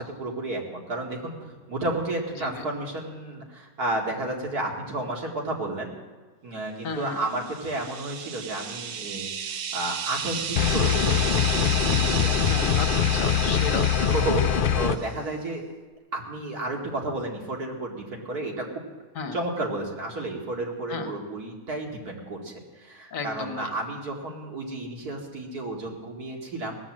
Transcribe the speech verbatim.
সাথে পুরোপুরি একমত। কারণ দেখুন মোটামুটি একটা জি, জি। ট্রান্সফরমেশন আ দেখা যাচ্ছে যে আপনি ছয় মাসের কথা বললেন। আ হুম, কিন্তু হুম। আমার ক্ষেত্রে এমন হয়েছিল যে আমি এ আ আঠাশ দিন করেছি। আচ্ছা, সেরা। তো ও দেখা যায় যে আপনি আরেকটি কথা বললেন ইফোর্ট এর উপর ডিপেন্ড করে। এটা খুব হ্যাঁ, চমৎকার বলেছেন। আসলে ইফোর্ট এর উপরে হ্যাঁ, পুরোপুরিটাই ডিপেন্ড করছে। কারণ একদম ভাই। আমি যখন ওই যে ইনিশিয়াল স্টেজ এ ওজন কমিয়েছিলাম